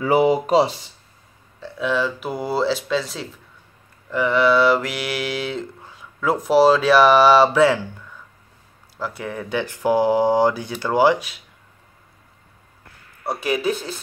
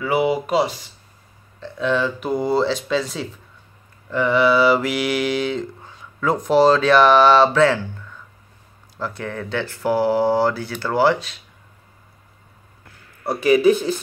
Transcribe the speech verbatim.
low cost uh, to expensive. Uh, we look for their brand. Okay, that's for digital watch. Okay, this is